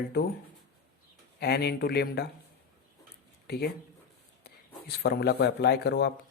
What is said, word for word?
To N into lambda. ठीक है, इस फॉर्मूला को अप्लाई करो आप।